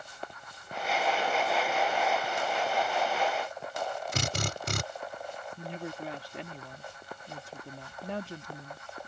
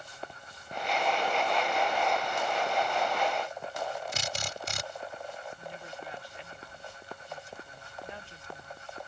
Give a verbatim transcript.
He never thrashed anyone, answered the monk. Now, gentlemen,